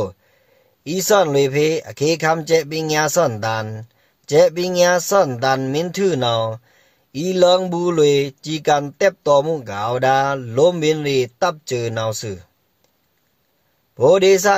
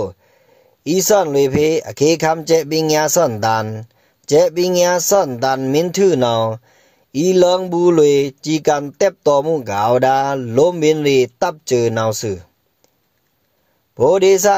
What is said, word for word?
อีซ่อนเลยเพอเคคำเจบิงยาซ่อนดันเจบิงยาซ่อนดันมินทื่อนออีลองบูเลยจีกันเต็บตัวมุกาวดาลมบินรีตับเจอนาวสือโพธิสัตว์